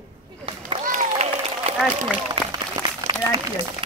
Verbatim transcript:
Gracias. Gracias.